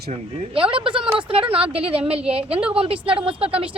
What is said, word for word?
ఎవడెప్పుడు సమ్మని వస్తున్నాడో నాకు తెలియదు. ఎమ్మెల్యే ఎందుకు పంపిస్తున్నాడు మున్సిపల్ కమిషనర్